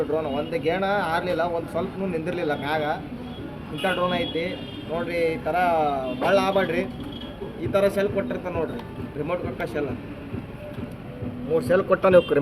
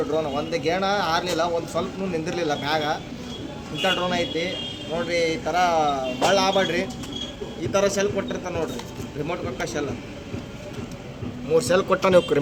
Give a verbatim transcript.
Drone ಒಂದು ಗೇಣ ಆರಲಿಲ್ಲ, ಒಂದು ಸ್ವಲ್ಪನೂ ನಿಂದಿರಲಿಲ್ಲ ಮ್ಯಾಗ. ಇಂಥ ಡ್ರೋನ್ ಐತಿ ನೋಡಿರಿ. ಈ ಥರ ಭಾಳ ಆಗಬೇಡ್ರಿ. ಈ ಥರ ಸೆಲ್ ಕೊಟ್ಟಿರ್ತಾನೆ ನೋಡಿರಿ, ರಿಮೋಟ್ ಕಕ್ಕ ಶೆಲ್ ಮೂರು ಸೆಲ್ ಕೊಟ್ಟ ನೀವು